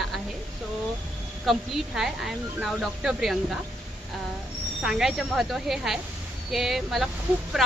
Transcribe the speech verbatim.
आहे. So complete आहे. I am now doctor Priyanka. सांगायचं महत्त्व हे आहे की मला खूप